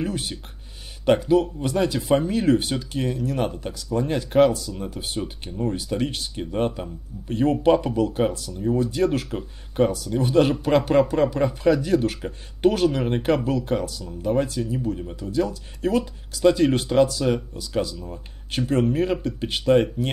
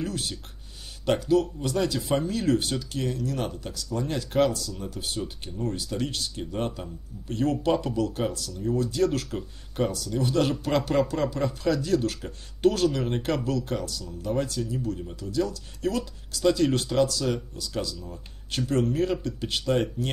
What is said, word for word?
плюсик. Так, ну, вы знаете, фамилию все-таки не надо так склонять. Карлсон это все-таки, ну, исторически, да, там, его папа был Карлсон, его дедушка Карлсон, его даже пра-пра-пра-пра-прадедушка тоже наверняка был Карлсоном. Давайте не будем этого делать. И вот, кстати, иллюстрация сказанного. Чемпион мира предпочитает не